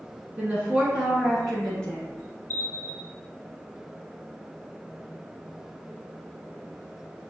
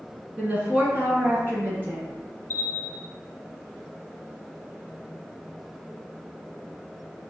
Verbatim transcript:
In the fourth hour after midday.